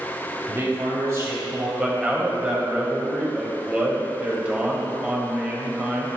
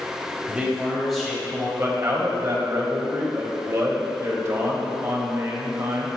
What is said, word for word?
But out of that revelry of blood, they're drawn upon mankind